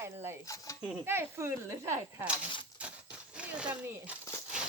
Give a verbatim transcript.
อะไรได้ฟืนหรือได้ถ่านนี่อยู่ตรงนี้